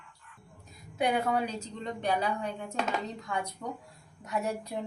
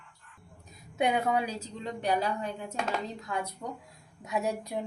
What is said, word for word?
তো এরকম আমার লেচিগুলো বেলা হয়ে গেছে, আমি ভাজবো। ভাজার জন্য